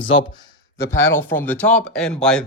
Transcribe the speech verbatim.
up the panel from the top, and by